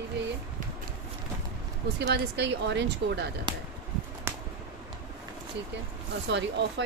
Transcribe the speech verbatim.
ये उसके बाद इसका ये ऑरेंज कोड आ जाता है, ठीक है, और सॉरी ऑफ